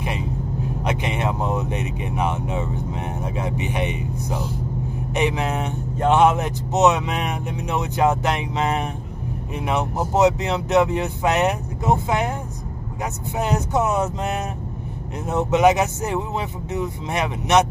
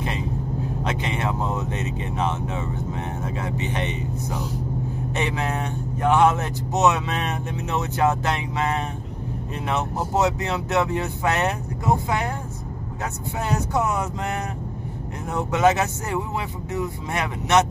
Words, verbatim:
can't, I can't have my old lady getting all nervous, man. I gotta behave. So, hey, man, y'all holler at your boy, man. Let me know what y'all think, man. You know, my boy B M W is fast. It go fast. We got some fast cars, man. You know, but like I said, we went from dudes from having nothing